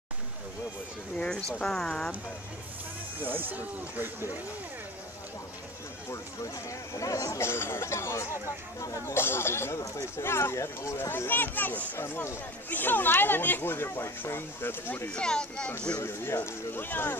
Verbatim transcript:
Here's Bob. That's Whittier. Yeah.